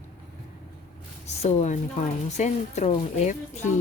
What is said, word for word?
ส่วนของเส้นตรง เอฟ ที